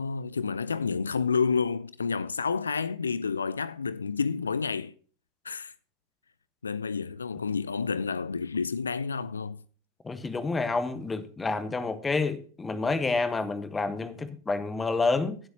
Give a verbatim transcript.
nói chung là nó chấp nhận không lương luôn trong vòng sáu tháng, đi từ Gò Vấp đến quận chín mỗi ngày. Nên bây giờ có một công việc ổn định là điều, điều xứng đáng với nó, không không? Ủa thì đúng rồi ông, được làm cho một cái mình mới ra mà mình được làm trong cái tập đoàn mơ lớn